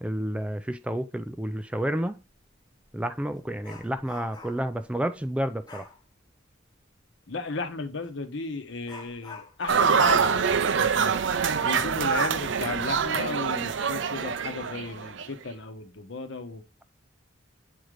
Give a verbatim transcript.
الشيش طاووق ال- والشاورما. لحمه وك- يعني اللحمه كلها، بس ما جربتش البرده بصراحه. لا، اللحمه البارده دي آه، احلى لحمه في الدنيا. بيجيبوا العظم بتاع اللحمه ويحطوه كده في حاجه زي الشتل او الضباره